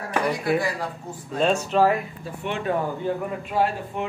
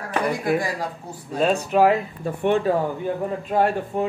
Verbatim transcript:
Okay. Let's try the food. Uh, we are gonna try the food.